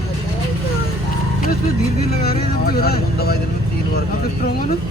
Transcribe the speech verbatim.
धीरे धीरे लगा रहे हैं, दवाई दिन में तीन बार।